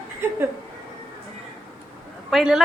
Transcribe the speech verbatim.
पहिले